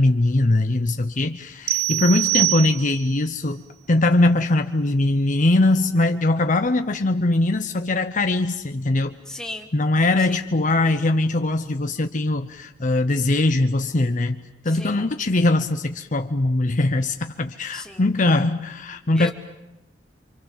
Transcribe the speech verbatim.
menina e não sei o quê. E por muito tempo eu neguei isso, tentava me apaixonar por meninas, mas eu acabava me apaixonando por meninas, só que era carência, entendeu? Sim, Não era sim, tipo, ai, realmente eu gosto de você, eu tenho ah, desejo em você, né? Tanto que eu sim, nunca tive relação sexual com uma mulher, sabe? sim. Nunca, nunca. Eu,